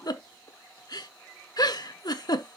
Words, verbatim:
(no speech)